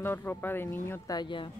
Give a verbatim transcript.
Ropa de niño talla